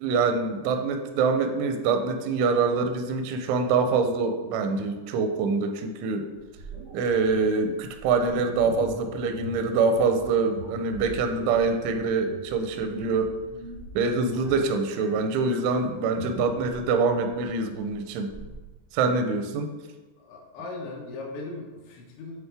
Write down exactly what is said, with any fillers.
Yani .nokta .NET'te devam etmeyiz. .nokta .NET'in yararları bizim için şu an daha fazla bence çoğu konuda. Çünkü e, kütüphaneleri daha fazla, pluginleri daha fazla, hani backend'i daha entegre çalışabiliyor ve hızlı da çalışıyor bence. O yüzden bence .nokta .NET'e devam etmeliyiz bunun için. Sen ne diyorsun? A- Aynen ya, benim fikrim